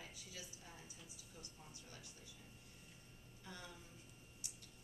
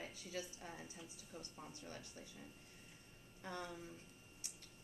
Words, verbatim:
She just uh, intends to co-sponsor legislation. Um,